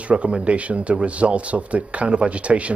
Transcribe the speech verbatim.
recommendation, the results of the kind of agitation